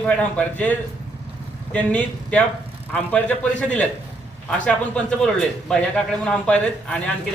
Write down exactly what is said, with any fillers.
Umpire जे त्यांनी त्या हंपायरच्या परीक्षा दिल्यात असे आपण पंच बोलवले. भैया काकडे म्हणून हंपायर आहेत आणि आणखी